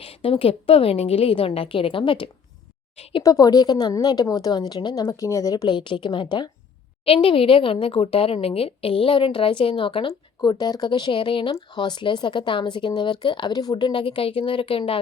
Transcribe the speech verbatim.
നമുക്ക് എപ്പോൾ വേണമെങ്കിലും ഇത് ഉണ്ടാക്കിയെടുക്കാൻ പറ്റും. ഇപ്പോൾ പൊടിയൊക്കെ നന്നായിട്ട് മൂത്ത് വന്നിട്ടുണ്ട്. നമുക്കിനി അതൊരു പ്ലേറ്റിലേക്ക് മാറ്റാം. എൻ്റെ വീഡിയോ കാണുന്ന കൂട്ടുകാരുണ്ടെങ്കിൽ എല്ലാവരും ട്രൈ ചെയ്ത് നോക്കണം. കൂട്ടുകാർക്കൊക്കെ ഷെയർ ചെയ്യണം. ഹോസ്റ്റലേഴ്സൊക്കെ താമസിക്കുന്നവർക്ക് അവർ ഫുഡ് ഉണ്ടാക്കി കഴിക്കുന്നവരൊക്കെ ഉണ്ടാവും.